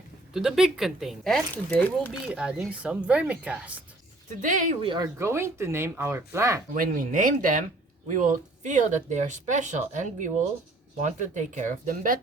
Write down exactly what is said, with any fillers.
to the big container. And today we'll be adding some vermicast. Today we are going to name our plant. When we name them, we will feel that they are special and we will want to take care of them better.